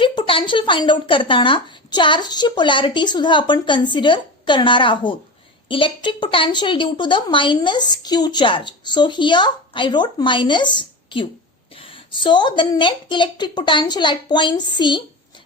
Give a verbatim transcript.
Electric potential find out करताना चार्जची polarity सुद्धा आपण कन्सिडर करणार आहोत. Electric potential due to the minus Q charge. So here I road minus Q. So the net electric potential at point C